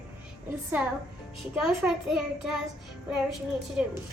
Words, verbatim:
And so she goes right there and does whatever she needs to do.